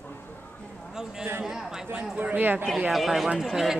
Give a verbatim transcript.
Oh no, by one thirty. We have to be out by one thirty.